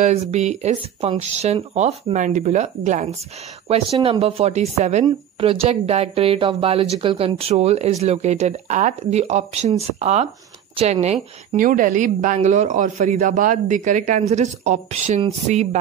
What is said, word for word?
B is function of mandibular glands. Question number forty-seven. Project Directorate of Biological Control is located at, the options are Chennai, New Delhi, Bangalore or Faridabad. The correct answer is option C,